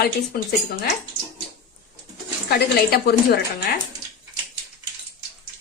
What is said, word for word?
கால் teaspoon சேர்த்துக்கோங்க. கடுகு லைட்டா பொரிஞ்சு வரட்டுங்க.